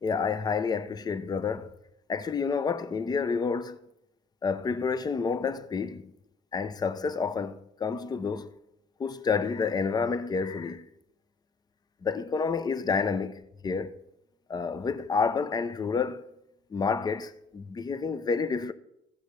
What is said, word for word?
Yeah, I highly appreciate, brother. Actually, you know what? India rewards uh, preparation more than speed, and success often comes to those who study the environment carefully. The economy is dynamic here, uh, with urban and rural markets behaving very different.